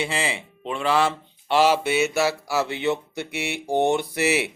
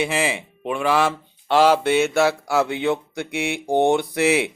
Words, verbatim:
हैं। पूर्णविराम आवेदक अभियुक्त की ओर से